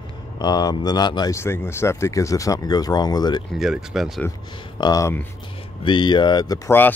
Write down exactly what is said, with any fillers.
Um, the not nice thing with septic is if something goes wrong with it, it can get expensive. Um, the, uh, the process